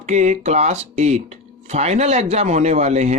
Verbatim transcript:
के class eight final exam होने वाले हैं।